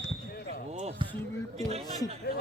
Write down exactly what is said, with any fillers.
오. 십일 대 십.